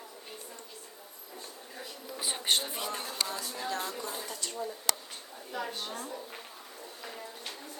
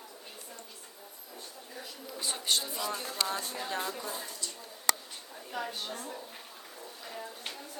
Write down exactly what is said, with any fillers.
Все, пішло відео. Класно, дякую.